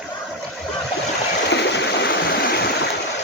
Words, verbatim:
(no speech)